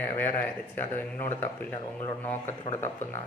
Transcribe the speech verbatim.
வேறு ஆயிடுச்சு. அது என்னோட தப்பு இல்லை, அது உங்களோட நோக்கத்தினோட தப்புன்னு தான்